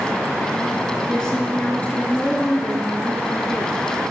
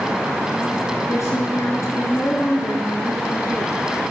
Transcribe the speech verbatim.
Designados de nuevo en el mismo contexto.